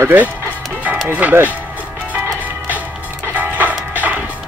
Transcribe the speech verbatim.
Okay? He's in bed.